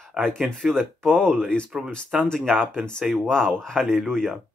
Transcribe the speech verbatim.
I can feel that Paul is probably standing up and say, wow, hallelujah.